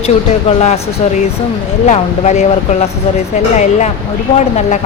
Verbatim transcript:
ചൂട്ടുകൾക്കുള്ള ആക്സസറീസും എല്ലാം ഉണ്ട്. വലിയവർക്കുള്ള ആക്സസറീസ് എല്ലാം എല്ലാം ഒരുപാട് നല്ല